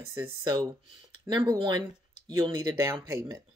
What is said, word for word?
So number one, you'll need a down payment.